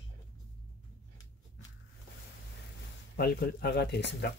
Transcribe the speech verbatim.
말글 아가 되겠습니다.